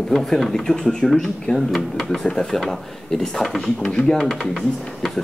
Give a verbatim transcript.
On peut en faire une lecture sociologique hein, de, de, de cette affaire-là, et des stratégies conjugales qui existent.